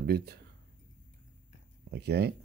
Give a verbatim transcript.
bit. Okay.